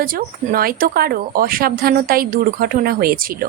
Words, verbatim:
যোগ নয়তো কারো অসাবধানতায় দুর্ঘটনা হয়েছিল।